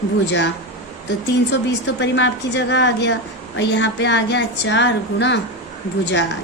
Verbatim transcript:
भुजा। तो तीन सौ बीस तो परिमाप की जगह आ गया और यहाँ पे आ गया चार गुणा भुजा।